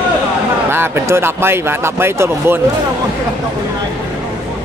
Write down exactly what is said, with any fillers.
បាទពិន្ទុដប់បីបាទដប់បីទល់៩